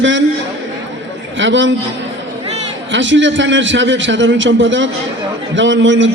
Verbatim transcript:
এবং আশুলিয়া থানার সাবেক সাধারণ সম্পাদক দেওয়ান মঈনুদ্দিন